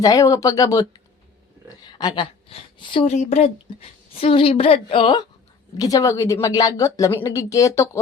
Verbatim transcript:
Dahil mga pagabot. Aka. Sorry, Brad. Sorry, Brad. Oh. Gisa mag maglagot. Lamig nagigketok.